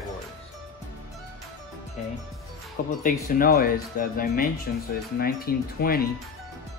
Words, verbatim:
boards. Okay. A couple of things to know is the dimension. So it's nineteen twenty